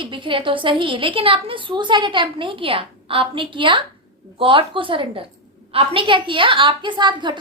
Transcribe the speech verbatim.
बिखरे तो सही, लेकिन आपने सुसाइड अटेम्प्ट नहीं किया, आपने किया गॉड को सरेंडर। आपने क्या किया, आपके साथ घटना